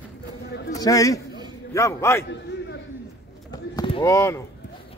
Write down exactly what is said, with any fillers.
Sei? Andiamo, vai! Buono!